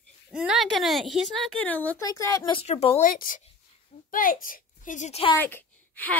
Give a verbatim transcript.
not gonna, he's not gonna look like that, Mister Bullet, but his attack has